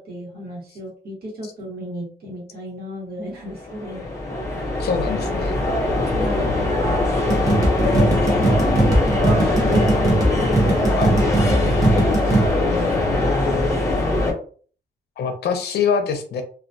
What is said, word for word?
ていう話を聞いて、ちょっと見に行ってみたいなぐらいなんですよね。そうなんですね。私はですね